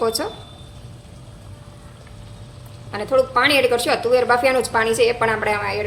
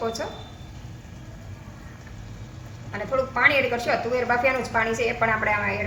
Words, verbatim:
છો અને થોડુંક પાણી એડ કરશું. આ તુવેર બાફિયાનું જ પાણી છે એ પણ આપણે આમાં એડ